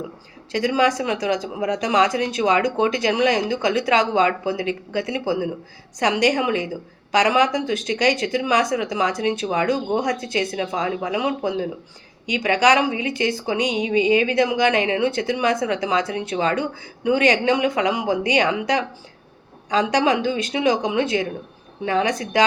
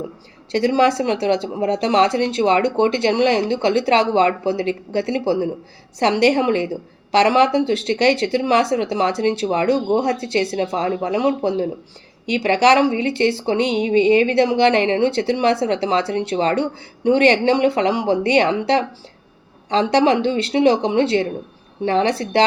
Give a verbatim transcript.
చతుర్మాసం వ్రతం ఆచరించువాడు కోటి జన్మల యందు కళ్ళు త్రాగువాడు పొందడి గతిని పొందును, సందేహము లేదు. పరమాత్మ తుష్టికై చతుర్మాస వ్రతం ఆచరించువాడు గోహత్య చేసిన ఫాను ఫలమును పొందును. ఈ ప్రకారం వీలు చేసుకొని ఏ విధముగానైనను చతుర్మాస వ్రతం ఆచరించువాడు నూరు యజ్ఞముల ఫలం పొంది అంత అంతమందు విష్ణులోకమును చేరును. జ్ఞాన సిద్ధ